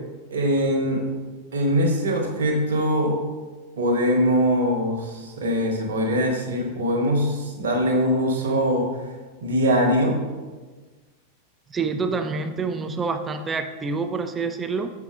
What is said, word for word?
En, en ese objeto podemos, eh, se podría decir, podemos darle un uso diario. Sí, totalmente, un uso bastante activo, por así decirlo.